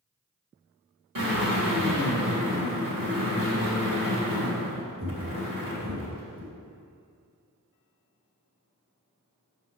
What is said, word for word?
(no speech)